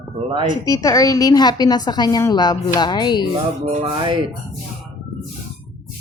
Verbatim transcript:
light. Si Tita Erlyn happy na sa kanyang love life. Love life.